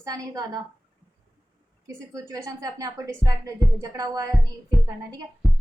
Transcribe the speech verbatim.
गुस्सा नहीं ज़्यादा, किसी सिचुएशन से अपने आप को डिस्ट्रैक्ट जकड़ा हुआ नहीं फील करना है, ठीक है।